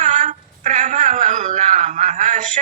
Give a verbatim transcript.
ప్రభవం నా మహర్ష